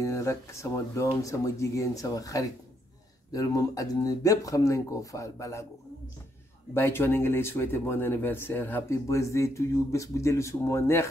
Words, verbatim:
rak sama doom sama jigéen sama xarit loolu moom àdduna bépp xam nañ koo Fall Balago Baye Thione nga lay souhaiter bon anniversaire happy birthday to you bés bu dellu su moo neex